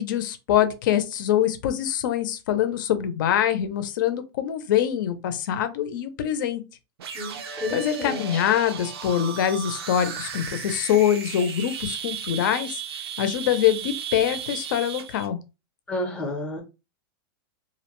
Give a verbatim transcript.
vídeos, podcasts ou exposições falando sobre o bairro e mostrando como veem o passado e o presente. Fazer caminhadas por lugares históricos com professores ou grupos culturais ajuda a ver de perto a história local. Aham.